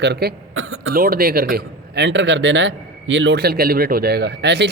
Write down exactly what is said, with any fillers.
करके लोड दे करके एंटर कर देना है, ये लोड सेल कैलिब्रेट हो जाएगा। ऐसे